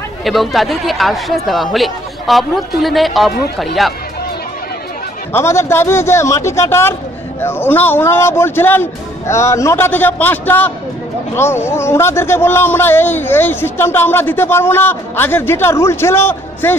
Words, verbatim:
এবং তাদেরকে আশ্বাস দেওয়া হলে অবরোধ তুলে নেয় অবরোধকারীরা। আমাদের দাবি যে মাটি কাটার ওনারা বলছিলেন নটা থেকে পাঁচটা, ওনাদেরকে বললাম আমরা এই এই সিস্টেমটা আমরা দিতে পারবো না, আগের যেটা রুল ছিল সেই